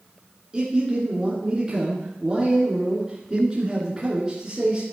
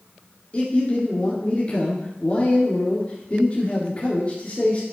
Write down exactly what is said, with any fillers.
If you didn't want me to come, why in the world didn't you have the courage to say